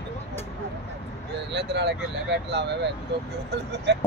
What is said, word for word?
ले तेरा लगे ले बैठ लावे वे तो क्यों